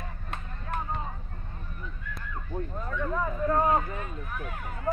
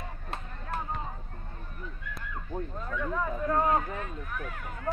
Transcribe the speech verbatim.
E poi salita, il livello stesso.